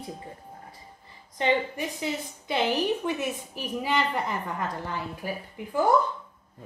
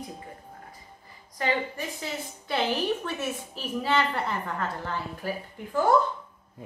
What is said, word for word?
He's a good lad. So this is Dave with his, he's never ever had a line clip before.